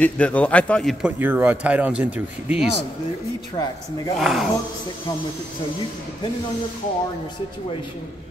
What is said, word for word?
The, the, I thought you'd put your uh, tie-downs in through these. No, they're E-tracks, and they got wow. hooks that come with it. So you, depending on your car and your situation,